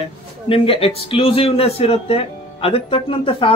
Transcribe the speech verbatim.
ನಿಮ್ಗೆ ಎಕ್ಸ್ಕ್ಲೂಸಿವ್ನೆಸ್ ಇರುತ್ತೆ, ಅದಕ್ಕೆ ತಕ್ಕಂತೆ